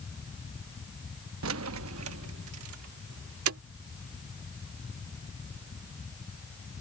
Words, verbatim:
(no speech)